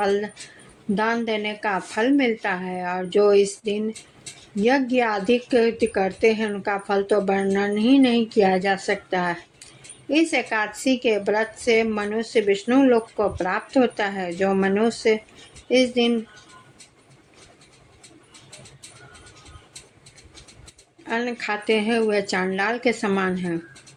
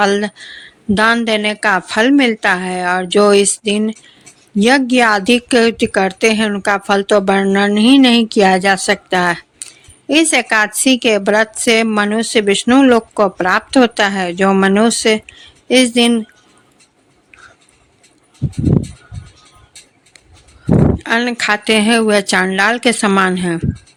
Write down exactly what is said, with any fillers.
फल दान देने का फल मिलता है और जो इस दिन यज्ञ आदि करते हैं उनका फल तो वर्णन ही नहीं किया जा सकता है। इस एकादशी के व्रत से मनुष्य विष्णु लोक को प्राप्त होता है। जो मनुष्य इस दिन अन्न खाते हैं वह चांडाल के समान है।